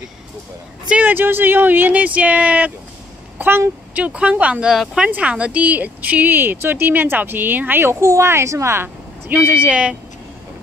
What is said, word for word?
这个就是用于那些宽就宽广的宽敞的地区域做地面藻坪，还有户外是吗？用这些。